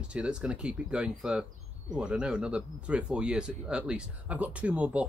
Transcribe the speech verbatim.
here that's going to keep it going for, oh, I don't know, another three or four years at least. I've got two more bottles.